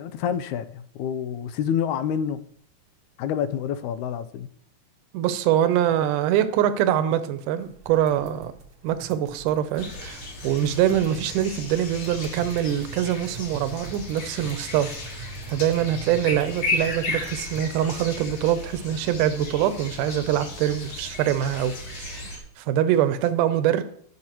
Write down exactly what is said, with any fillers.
ما تفهمش يعني، وسيزون يقع منه. حاجه بقت مقرفه والله العظيم. بص هو انا، هي الكرة كده عامة فاهم، الكرة مكسب وخسارة فاهم. ومش دايما، مفيش نادي في الدنيا بيفضل مكمل كذا موسم ورا بعضه بنفس المستوى. فدايما هتلاقي ان اللعيبة، في لعيبة كده بتحس ان هي طالما خدت البطولات بتحس ان هي شبعت بطولات ومش عايزة تلعب تاني، مش فارق معاها قوي. فده بيبقى محتاج بقى مدرب